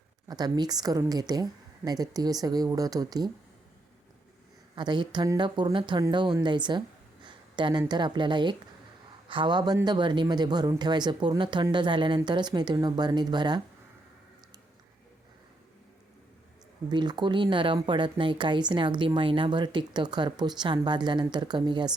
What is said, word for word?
आता मिक्स करून घेते, नाहीतर तीळ सगळी उडत होती. आता ही थंड पूर्ण थंड होऊन द्यायचं. त्यानंतर आपल्याला एक हवाबंद बरणीमध्ये भरून ठेवायचं. पूर्ण थंड झाल्यानंतरच मैत्रिणींनो बरणीत भरा. बिलकुलही नरम पडत नाही, काहीच नाही. अगदी महिनाभर टिकतं खरपूस छान भाजल्यानंतर कमी गॅस.